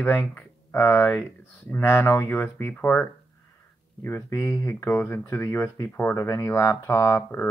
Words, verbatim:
Link uh, nano U S B port. U S B, it goes into the U S B port of any laptop or